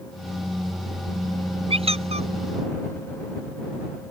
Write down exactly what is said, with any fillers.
(no speech)